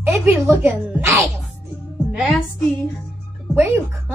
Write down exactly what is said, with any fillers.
It be looking nasty. Nasty? Where you come